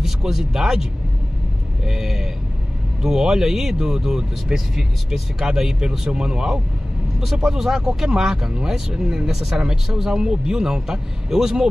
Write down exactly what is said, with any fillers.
viscosidade é, do óleo aí, do, do, do especificado aí pelo seu manual, você pode usar qualquer marca, não é necessariamente você usar um Mobil não, tá? Eu uso Mobil